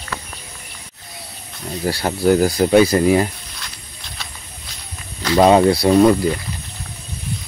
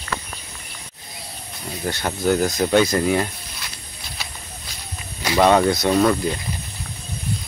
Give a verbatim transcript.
যে সাত যাইতেছে পাইছে নিয়ে বাবা গেছে মুখ দিয়ে